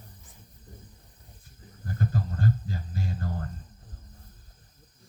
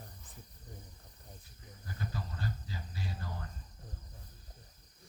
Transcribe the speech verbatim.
และก็ต้องรับอย่างแน่นอน